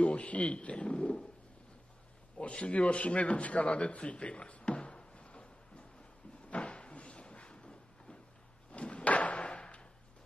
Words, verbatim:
を引いてお尻を締める力でついています。